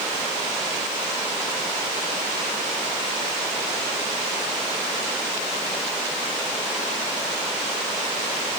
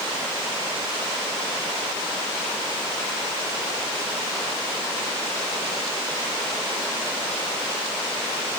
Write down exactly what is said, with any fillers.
(no speech)